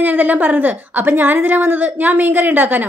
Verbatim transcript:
ഞാനിതെല്ലാം പറഞ്ഞത്. അപ്പൊ ഞാനിതിനാ വന്നത്, ഞാൻ മീൻകറി ഉണ്ടാക്കാനോ?